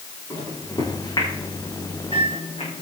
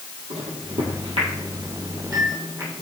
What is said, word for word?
(no speech)